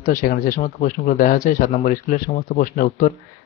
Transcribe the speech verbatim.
তো সেখানে যে সমস্ত প্রশ্নগুলো দেওয়া হয়েছে সাত নম্বর স্কুলের সমস্ত প্রশ্নের উত্তর